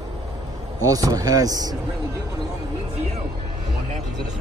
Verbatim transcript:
Also has